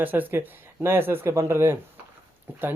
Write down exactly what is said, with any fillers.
SSK என்ன SSK பண்ணுறது?